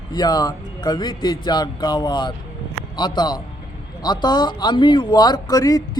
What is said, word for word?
या कवितेच्या गावात. आता आता आम्ही वारकरी